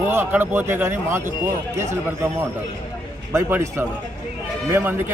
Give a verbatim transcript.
అక్కడ పోతే కానీ మాకు కేసులు పెడతాము అంటారు, భయపడిస్తాడు. మేము అందుకే